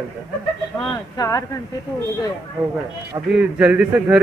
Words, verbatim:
हाँ चार घंटे तो हो गए हो गए अभी जल्दी से घर